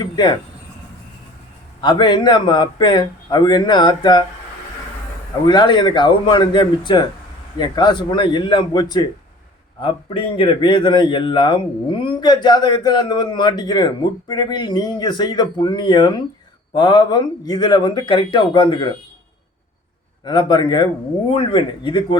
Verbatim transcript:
அவன் என்ன அப்பேன், அவங்க என்ன ஆத்தா, அவங்களால எனக்கு அவமானந்தான் மிச்சம், என் காசு போனால் எல்லாம் போச்சு அப்படிங்கிற வேதனை எல்லாம் உங்கள் ஜாதகத்தில் அந்த வந்து மாட்டிக்கிறேன். முற்பிறவில் நீங்கள் செய்த புண்ணியம் பாவம் இதில் வந்து கரெக்டாக உட்காந்துக்கிறேன். நல்லா பாருங்கள், ஊழ்வன் இதுக்கு